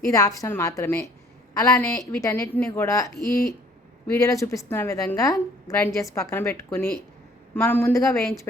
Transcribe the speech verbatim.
ఇది ఆప్షనల్ మాత్రమే. అలానే వీటన్నిటిని కూడా ఈ వీడియోలో చూపిస్తున్న విధంగా గ్రైండ్ చేసి పక్కన పెట్టుకుని మనం ముందుగా వేయించి